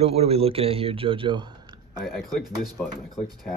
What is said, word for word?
What are we looking at here, JoJo? I, I clicked this button. I clicked tab.